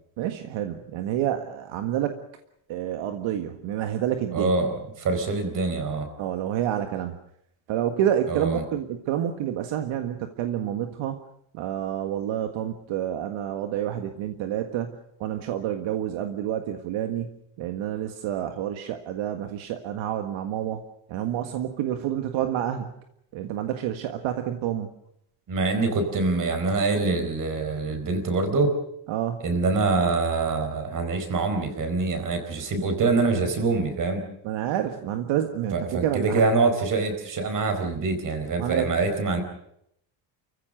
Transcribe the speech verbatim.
ماشي حلو، يعني هي عامله لك آه، ارضيه ممهده لك الدنيا. اه، فرشالي الدنيا، اه. اه لو هي على كلامها، فلو كده الكلام اه. ممكن الكلام ممكن يبقى سهل، يعني ان انت تكلم مامتها. آه والله يا طنط، آه، انا وضعي واحد اتنين تلاتة، وانا مش هقدر اتجوز قبل الوقت الفلاني، لان انا لسه حوار الشقة ده مفيش شقة، انا هقعد مع ماما. يعني هم اصلا ممكن يرفضوا انت تقعد مع اهلك، لأن انت ما عندكش غير الشقة بتاعتك انت هم. مع اني كنت م- يعني انا قايل لل- للبنت برضو اه ان انا هنعيش مع امي، فاهمني؟ يعني انا مش هسيب، قلت لها ان انا مش هسيب امي، فاهم؟ ما انا عارف، ما انت لازم، ما ف- انت كده كده فكده كده هنقعد في شقه في شقه معاها في البيت يعني، فاهم؟ ما فما انا قالت لي ما